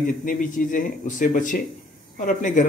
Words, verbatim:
जितनी भी चीज़ें हैं उससे बचें और अपने घर